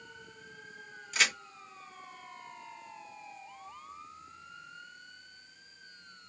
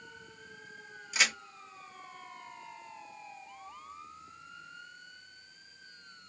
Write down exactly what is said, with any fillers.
(no speech)